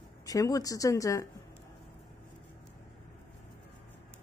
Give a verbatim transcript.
全部织正针。